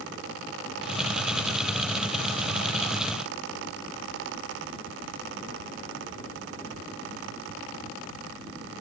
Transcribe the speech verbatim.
(no speech)